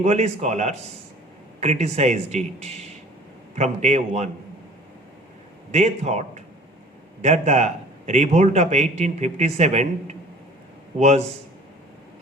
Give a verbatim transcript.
Bengali scholars criticized it from day one. They thought that the revolt of eighteen fifty-seven was